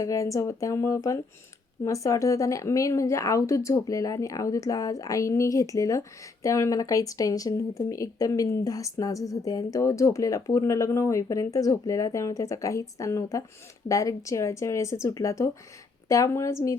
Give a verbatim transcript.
सगळ्यांसोबत, त्यामुळं पण मस्त वाटत होतं. आणि मेन म्हणजे अवधूत झोपलेला आणि अवधूतला आज आईंनी घेतलेलं, त्यामुळे मला काहीच टेन्शन नव्हतं. मी एकदम बिनधास्त नाचत होते आणि तो झोपलेला, पूर्ण लग्न होईपर्यंत झोपलेला, त्यामुळे त्याचा काहीच ताण नव्हता. डायरेक्ट जेवायच्या वेळेसच उठला तो, त्यामुळेच मी